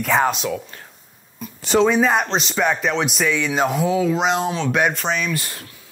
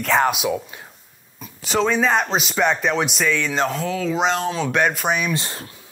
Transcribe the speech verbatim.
Castle. So in that respect, I would say in the whole realm of bed frames,